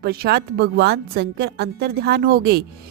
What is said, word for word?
पश्चात भगवान शंकर अंतर्ध्यान हो गए।